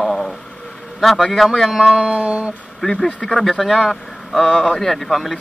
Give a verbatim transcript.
Oh. Nah, bagi kamu yang mau beli beli stiker biasanya uh, ini ya di Family